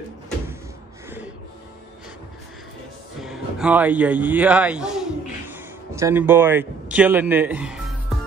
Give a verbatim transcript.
Ay, ay, ay. Johnny boy killing it.